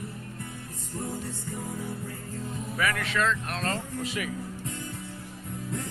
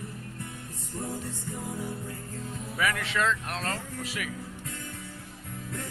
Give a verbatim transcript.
Brand new shirt, I don't know, we'll see.